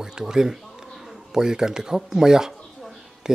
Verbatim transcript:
turin poi kan te khop maya